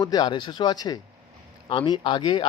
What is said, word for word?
মধ্যে আরএসএসও আছে। আমি আগে